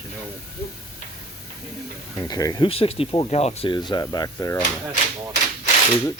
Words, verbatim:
Okay, who sixty-four Galaxy is that back there? On the, That's the boss. Is it?